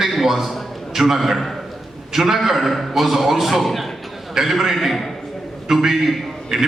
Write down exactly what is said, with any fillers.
thing was Junagadh. Junagadh was also deliberating to be